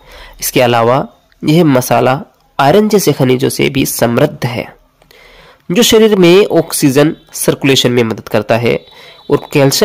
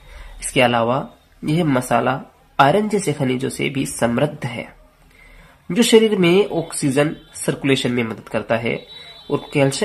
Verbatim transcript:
इसके अलावा यह मसाला आयरन जैसे खनिजों से भी समृद्ध है, जो शरीर में ऑक्सीजन सर्कुलेशन में मदद करता है और कैल्शियम